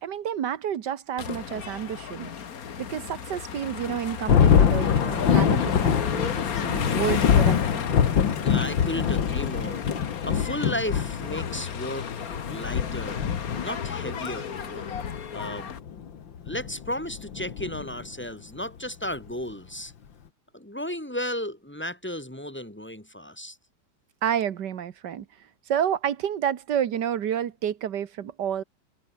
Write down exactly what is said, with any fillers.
I mean, they matter just as much as ambition because success feels, you know, incomplete without clarity, goals without I couldn't agree more. A full life makes work lighter, not heavier. Uh, let's promise to check in on ourselves, not just our goals. Uh, growing well matters more than growing fast. I agree, my friend. So I think that's the, you know, real takeaway from all